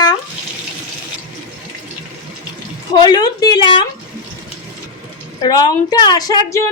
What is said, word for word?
হলুদ দিলাম রংটা আসার জন্য।